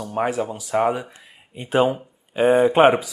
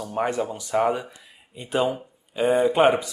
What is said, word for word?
mais avançada. Então, é, claro,